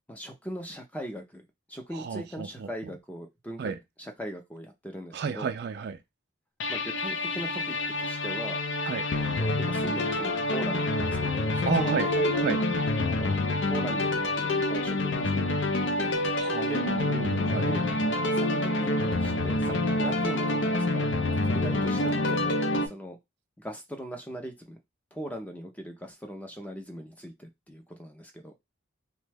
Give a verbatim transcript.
まあ、食の社会学、食についての社会学を、文化社会学をやってるんですけど、まあ、具体的なトピックとしては、はい、今住んでる国、ポーランドなんですけど、あ、はい、はい、ポーランドの日本食のガストロナショナリズム、ポーランドにおけるガストロナショナリズムについてっていうことなんですけど、